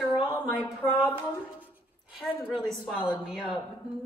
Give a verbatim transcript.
After all, my problem hadn't really swallowed me up.